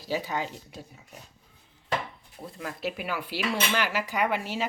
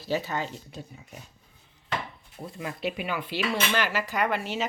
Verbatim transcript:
เดี๋ยวถ่ายอีกนิดโอเคโอ้สมัครเก็ตพี่น้องฝีมือมากนะคะวันนี้นะ